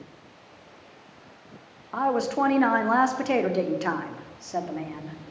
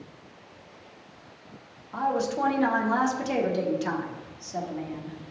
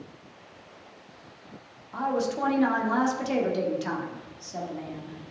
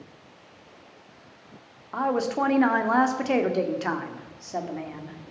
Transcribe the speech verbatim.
I was twenty-nine last potato digging time, said the man.